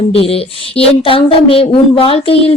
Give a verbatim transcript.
கொண்டிரு. என் தங்கமே, உன் வாழ்க்கையில்